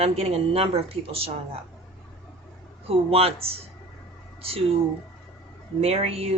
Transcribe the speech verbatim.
I'm getting a number of people showing up who want to marry you,